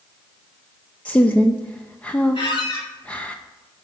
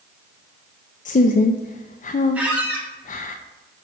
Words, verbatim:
Susan, how